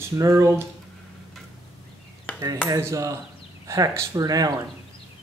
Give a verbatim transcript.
It's knurled, and it has a hex for an Allen.